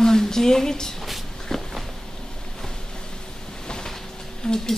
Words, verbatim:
ноль девять.